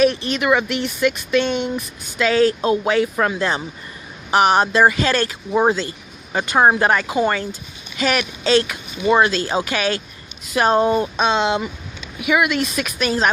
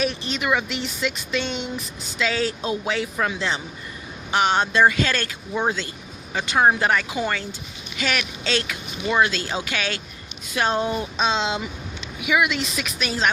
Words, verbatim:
either of these six things, stay away from them. Uh, they're headache worthy, a term that I coined, headache worthy, okay? So um, here are these six things I